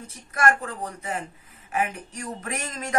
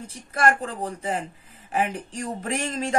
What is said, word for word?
চিৎকার করে বলতেন, and you bring me the